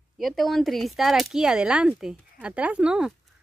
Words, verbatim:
Yo te voy a entrevistar aquí adelante, atrás no.